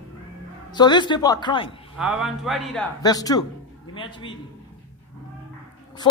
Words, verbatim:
So these people are crying. Verse two.